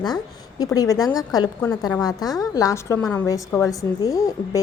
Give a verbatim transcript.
ఇప్పుడు ఈ విధంగా కలుపుకున్న తర్వాత లాస్ట్లో మనం వేసుకోవాల్సింది